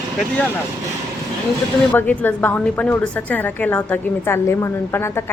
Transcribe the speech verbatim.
कधी जाणार? मी तर तुम्ही बघितलंच, भाऊंनी पण एवढासा चेहरा केला होता की मी चालले म्हणून, पण आता